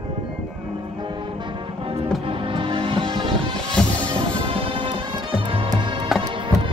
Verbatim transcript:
(no speech)